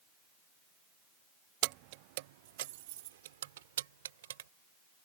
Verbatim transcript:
(no speech)